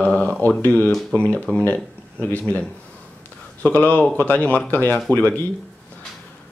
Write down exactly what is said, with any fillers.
uh, order peminat-peminat Negeri Sembilan. So kalau kau tanya markah yang aku boleh bagi,